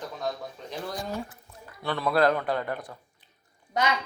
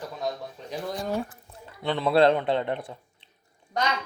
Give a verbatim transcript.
ತಗೊಂಡು ಅದು ಬಂತು ಎಲ್ಲೋ ಏನೋ ಇನ್ನೊಂದು ಮಗಳು ಅಲ್ಲಿ ಹೊಂಟಾಳ ಅಡ್ಡಾಡ್ತಾವ ಬಾ